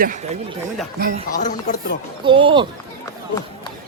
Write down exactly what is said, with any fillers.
ആറ് മണിക്കടുത്തോ ഓ